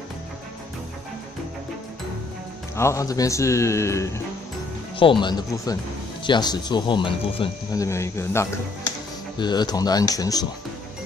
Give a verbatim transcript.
好，那这边是后门的部分，驾驶座后门的部分，你看这边有一个 lock， 是儿童的安全锁。